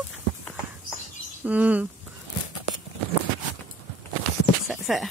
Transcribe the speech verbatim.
Hmm. Sek, sek.